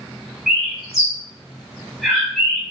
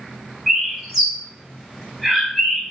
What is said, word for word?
(no speech)